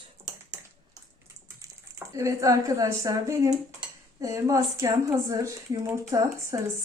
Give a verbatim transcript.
Evet arkadaşlar, benim maskem hazır. Yumurta sarısı.